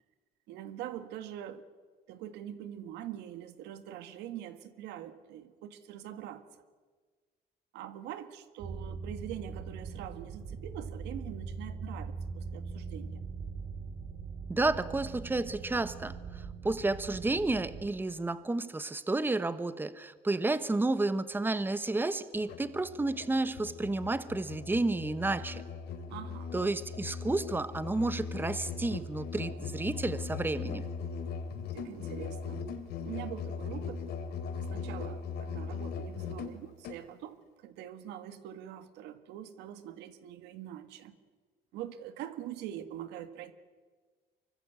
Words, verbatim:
Иногда вот даже какое-то непонимание или с раздражение цепляют, и хочется разобраться. А бывает, что произведение, которое сразу не зацепило, со временем начинает нравиться после обсуждения. Да, такое случается часто. После обсуждения или знакомства с историей работы появляется новая эмоциональная связь, и ты просто начинаешь воспринимать произведение иначе. Ага. То есть искусство, оно может расти внутри зрителя со временем. Как интересно. У меня был такой опыт. Сначала одна работа не вызывала эмоций, а потом, когда я узнала историю автора, то стала смотреть на нее иначе. Вот как музеи помогают пройти